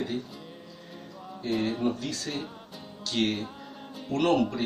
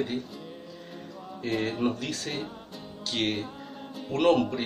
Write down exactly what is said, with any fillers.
Eh, nos dice que un hombre